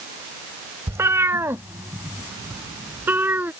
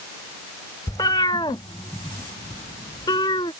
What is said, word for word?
(no speech)